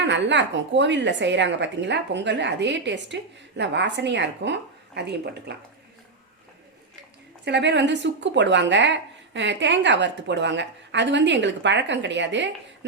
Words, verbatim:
நல்லா இருக்கும். கோவிலில் செய்கிறாங்க பார்த்தீங்களா பொங்கல், அதே டேஸ்ட்டு நல்லா வாசனையாக இருக்கும். அதையும் போட்டுக்கலாம். சில பேர் வந்து சுக்கு போடுவாங்க, தேங்காய் வறுத்து போடுவாங்க. அது வந்து எங்களுக்கு பழக்கம் கிடையாது.